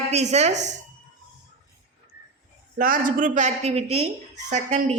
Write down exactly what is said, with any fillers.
Pieces, large group activity, second